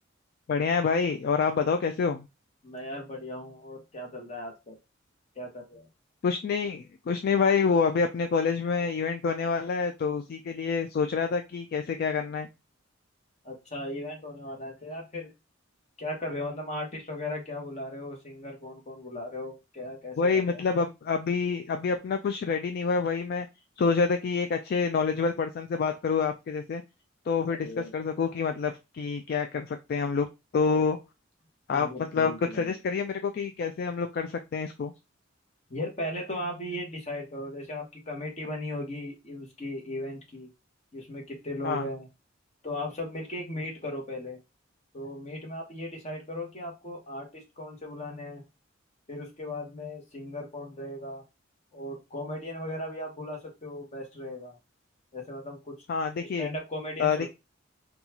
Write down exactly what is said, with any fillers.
बढ़िया है भाई। और आप बताओ कैसे हो? मैं यार बढ़िया हूँ। और क्या चल रहा है आजकल? क्या कर रहे हो? कुछ नहीं कुछ नहीं भाई, वो अभी अपने कॉलेज में इवेंट होने वाला है तो उसी के लिए सोच रहा था कि कैसे क्या करना है। अच्छा, इवेंट होने वाला है तो यार फिर क्या कर रहे हो? मतलब आर्टिस्ट वगैरह क्या बुला रहे हो? सिंगर कौन कौन बुला रहे हो? क्या कैसे वही कर रहे हो? मतलब अब अभी अभी अपना कुछ रेडी नहीं हुआ है। वही मैं सोच रहा था कि एक अच्छे नॉलेजेबल पर्सन से बात करूँ आपके जैसे, तो फिर अरे, डिस्कस कर सकूँ कि मतलब कि क्या कर सकते हैं हम लोग। तो आप चलो मतलब ठीक कुछ है। सजेस्ट करिए मेरे को कि कैसे हम लोग कर सकते हैं इसको। यार पहले तो आप ये डिसाइड करो, जैसे आपकी कमेटी बनी होगी उसकी इवेंट की, जिसमें कितने लोग हाँ। हैं। तो आप सब मिलके एक मीट करो पहले। तो मीट में आप ये डिसाइड करो कि आपको आर्टिस्ट कौन से बुलाने हैं। फिर उसके बाद में सिंगर कौन रहेगा। और कॉमेडियन वगैरह भी आप बुला सकते हो, बेस्ट रहेगा। जैसे मतलब कुछ हाँ देखिए। स्टैंड अप कॉमेडियंस हो।